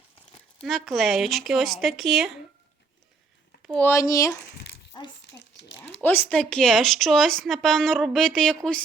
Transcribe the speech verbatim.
Наклеючки ось такі. Поні. Ось таке. Ось таке щось, напевно, робити якусь